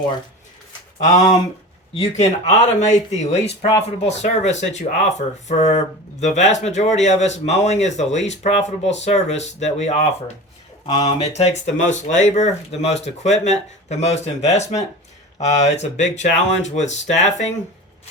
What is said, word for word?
more. Um, you can automate the least profitable service that you offer. For the vast majority of us, mowing is the least profitable service that we offer. Um, it takes the most labor, the most equipment, the most investment. Uh, it's a big challenge with staffing.